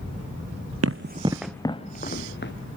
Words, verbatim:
(no speech)